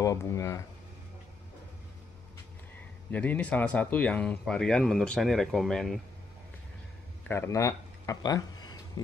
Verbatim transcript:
bawa bunga. Jadi ini salah satu yang varian menurut saya ini rekomen. Karena apa?